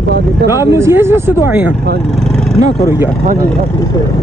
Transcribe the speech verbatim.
रात में सीरियसनेस से तो आए हैं। हाँ जी, ना करो यार। हाँ जी।